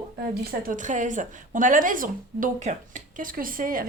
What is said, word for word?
dix-sept au treize, on a la maison. Donc, qu'est-ce que c'est avec